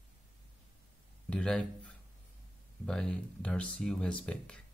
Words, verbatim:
derived by Darcy Weisbach.